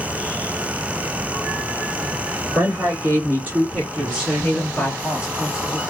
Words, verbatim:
Then I gave me two pictures, so he them by hospital.